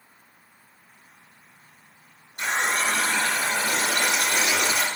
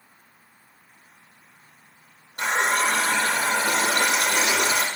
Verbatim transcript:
(no speech)